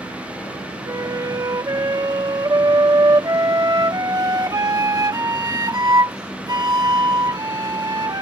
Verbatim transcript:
(no speech)